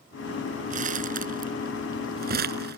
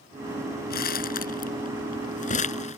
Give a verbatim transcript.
(no speech)